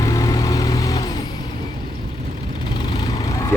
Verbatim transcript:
(no speech)